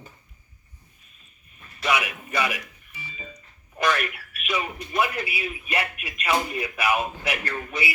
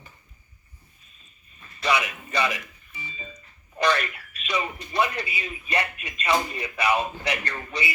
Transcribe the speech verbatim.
Got it, got it. All right, so what have you yet to tell me about that you're waiting